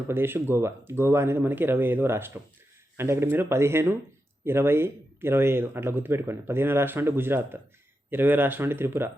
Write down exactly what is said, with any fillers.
ఆంధ్రప్రదేశ్, గోవా. గోవా అనేది మనకి ఇరవై ఐదో రాష్ట్రం. అంటే అక్కడ మీరు పదిహేను ఇరవై ఇరవై ఐదు అట్లా గుర్తుపెట్టుకోండి. పదిహేను రాష్ట్రం అంటే గుజరాత్, ఇరవై రాష్ట్రం అంటే త్రిపుర,